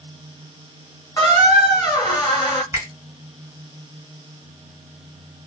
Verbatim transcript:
(no speech)